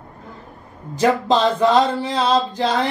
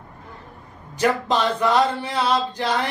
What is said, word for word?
जब बाजार में आप जाएं